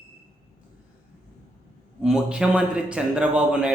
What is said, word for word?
ముఖ్యమంత్రి చంద్రబాబు నాయుడు